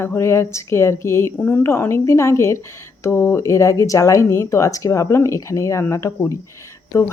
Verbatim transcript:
ঘরে আজকে আর কি এই উনুনটা অনেক দিন আগের, তো এর আগে জ্বালাইনি, তো আজকে ভাবলাম এখানেই রান্নাটা করি। তো